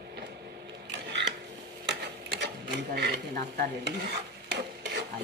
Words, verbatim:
दिन का ये देखिए नाश्ता रेडी है।